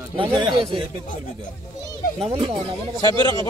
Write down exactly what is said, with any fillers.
Namun dia sih. Namun no, namun. Saya berapa